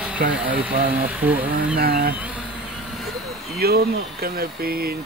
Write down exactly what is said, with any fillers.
Straight over and I thought, oh nah, you're not going to be in